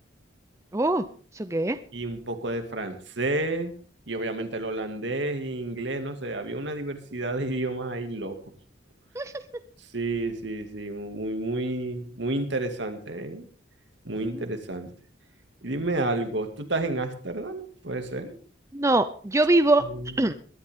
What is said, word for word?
Oh, ¿eso qué es? y un poco de francés y obviamente el holandés e inglés, no sé, había una diversidad de idiomas ahí locos. Sí, sí, sí, muy, muy, muy interesante, ¿eh? Muy interesante. Y dime algo, ¿tú estás en Ámsterdam? ¿Puede ser? No, yo vivo, Mm.